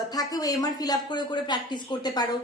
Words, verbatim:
থাকে OMR fill up করে করে প্র্যাকটিস করতে পারো।